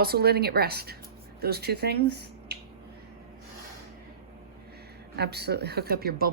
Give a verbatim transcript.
Also letting it rest. Those two things. Absolutely hook up your bubble.